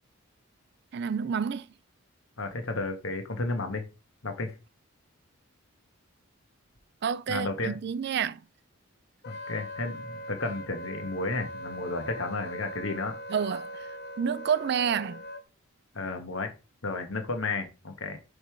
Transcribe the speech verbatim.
Hay làm nước mắm đi. À, thế trả lời cái công thức nước mắm đi. Đọc đi. Ok, À, đầu đợi tiên. tí nha. Ok. Thế tớ cần chuẩn bị muối này. Là muối rồi chắc chắn rồi. Với cả cái gì nữa? Ừ, nước cốt me. Ờ, muối. Rồi, nước cốt me. Ok.